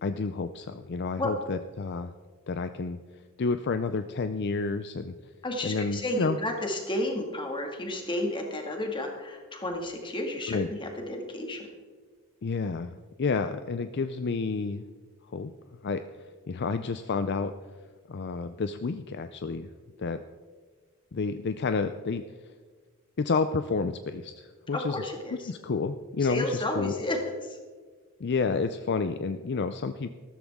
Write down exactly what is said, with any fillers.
I do hope so. You know, I hope Well that, uh, that I can do it for another ten years and I was and just gonna then, say, you you've know got the staying power. If you stayed at that other job twenty-six years, you certainly Right. have the dedication. Yeah, yeah, and it gives me hope. I you know, I just found out, uh, this week actually that they they kinda they it's all performance based, Of which is course it which is. is cool, you know, which Sales is always cool. is. Yeah, it's funny, and, you know, some peop